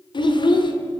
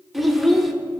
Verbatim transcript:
Oui, oui.